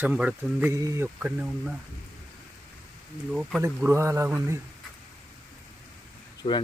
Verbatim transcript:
వర్షం పడుతుంది, ఒక్కడనే ఉన్నా. లోపలి గృహ లాగుంది.